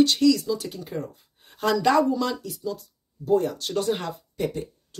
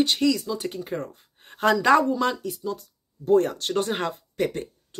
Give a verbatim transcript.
which he is not taking care of. And that woman is not buoyant. She doesn't have pepper.